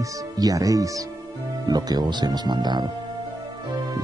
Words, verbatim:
y haréis lo que os hemos mandado.